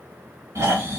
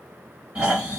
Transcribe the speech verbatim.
(no speech)